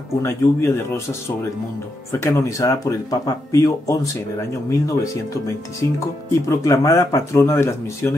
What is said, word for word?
una lluvia de rosas sobre el mundo. Fue canonizada por el Papa Pío once en el año mil novecientos veinticinco y proclamada patrona de las misiones